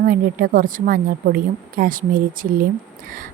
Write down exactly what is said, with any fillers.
വേണ്ടിയിട്ട് കുറച്ച് മഞ്ഞൾപ്പൊടിയും കാശ്മീരി ചില്ലിയും